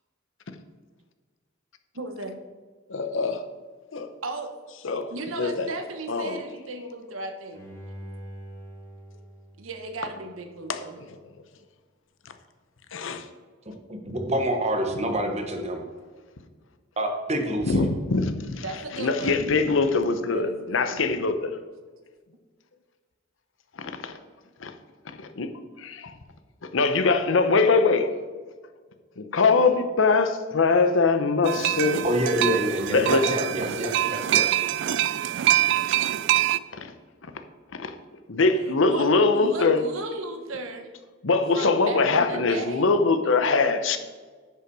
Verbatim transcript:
Who was that? Uh, uh, oh, so you know, if Stephanie um, said anything, Luther, I think. Yeah, it gotta be Big Luther. One more artist, nobody mentioned him. Uh, Big Luther. That's a good no, yeah, Big Luther was good, not Skinny Luther. No, you got no. Wait, wait, wait. Call me by surprise, I must say. Oh yeah, yeah, yeah, yeah, yeah, yeah, yeah, yeah, yeah. Big Little Luther. Little Luther. What? So what would happen is Little Luther had